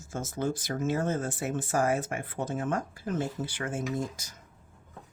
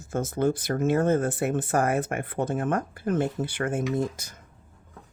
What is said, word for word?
Those loops are nearly the same size by folding them up and making sure they meet.